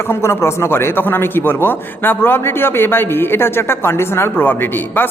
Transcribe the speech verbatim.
এরকম কোনো প্রশ্ন করে তখন আমি কি বলবো না, probability of A by B এটা হচ্ছে একটা কন্ডিশনাল প্রবাবিলিটি বা